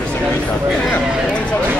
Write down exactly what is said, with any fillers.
Yeah.